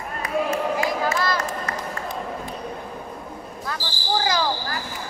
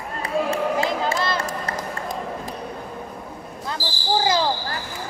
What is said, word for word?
Venga, va. Vamos, curro.